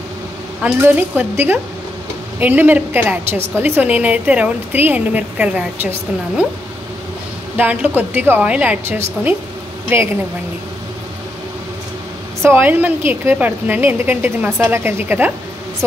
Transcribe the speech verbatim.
అందులోని కొద్దిగా ఎండుమిరపకాయలు యాడ్ చేసుకోవాలి. సో నేనైతే రౌండ్ త్రీ ఎండుమిరపకాయలు యాడ్ చేసుకున్నాను. దాంట్లో కొద్దిగా ఆయిల్ యాడ్ చేసుకొని వేగనివ్వండి. సో ఆయిల్ మనకి ఎక్కువే పడుతుందండి, ఎందుకంటే ఇది మసాలా కర్రీ కదా. సో